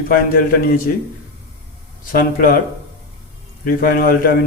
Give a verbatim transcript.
refine তেলটা নিয়েছি sunflower refine অয়েলটা আমি